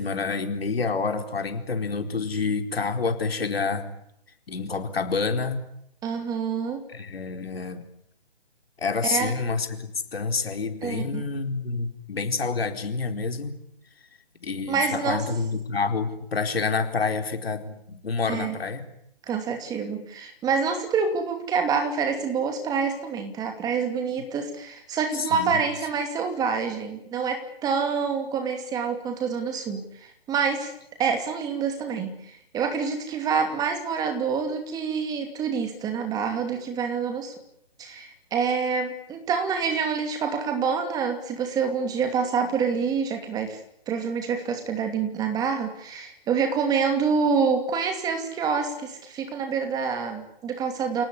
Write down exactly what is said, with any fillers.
Demora em meia hora, quarenta minutos de carro até chegar em Copacabana. Aham. Era sim É. uma certa distância aí, É. bem, bem salgadinha mesmo. E Mas, ficar quarenta minutos nossa, do carro para chegar na praia, ficar uma hora na é praia. cansativo. Mas não se preocupa, porque a Barra oferece boas praias também, tá? Praias bonitas, só que com uma Sim, aparência mais selvagem. Não é tão comercial quanto a Zona Sul. Mas é, são lindas também. Eu acredito que vá mais morador do que turista na Barra do que vai na Zona Sul. É, então, na região ali de Copacabana, se você algum dia passar por ali, já que vai, provavelmente vai ficar hospedado em- na Barra, eu recomendo conhecer os quiosques que ficam na beira da, do calçadão.